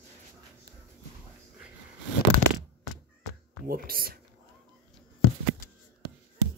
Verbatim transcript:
Whoops.